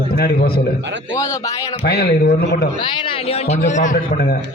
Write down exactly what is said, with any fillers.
பின்னாடி போக சொல்லு. ஃபைனல் இது ஒன்று மட்டும் கொஞ்சம் கோஆப்ரேட் பண்ணுங்க.